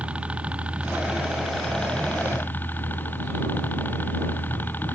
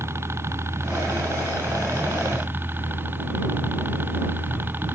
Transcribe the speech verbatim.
(no speech)